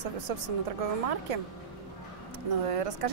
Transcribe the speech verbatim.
собственно, торговой марки. Расскажи